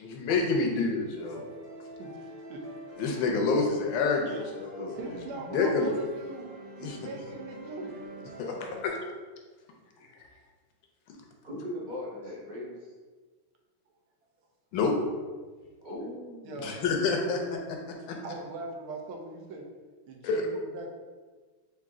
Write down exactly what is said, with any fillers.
You making me do this, yo. This nigga loses his arrogance, yo. It's ridiculous. Go to the bar and that breaks. Nope. Oh. Yeah. I was laughing about something you said. You took it back.